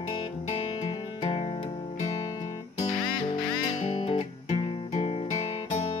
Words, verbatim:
(no speech)